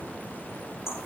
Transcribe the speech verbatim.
(no speech)